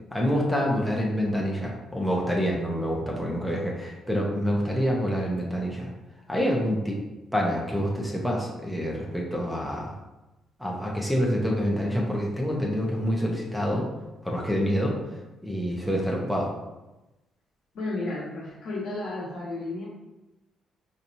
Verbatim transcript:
A mí me gusta volar en ventanilla, o me gustaría, no me gusta porque nunca viajé, pero me gustaría volar en ventanilla. ¿Hay algún tip para que vos te sepas eh, respecto a, a, a que siempre te toque ventanilla? Porque tengo entendido que es muy solicitado, por más que de miedo, y suele estar ocupado. Bueno, mira, lo que pasa es que ahorita la- las aerolíneas